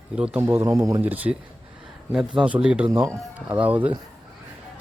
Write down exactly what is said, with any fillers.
இருபத்தொம்போது நோன்பு முடிஞ்சிருச்சு. நேற்று தான் சொல்லிக்கிட்டு இருந்தோம், அதாவது